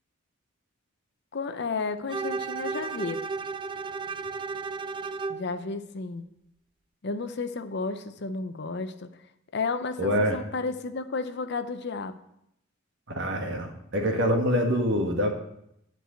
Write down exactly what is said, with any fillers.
Co- é, Constantina eu já vi. Já vi sim. Eu não sei se eu gosto, se eu não gosto. É uma Ou sensação é? parecida com o Advogado Diabo. Ah, é. É com aquela mulher do, da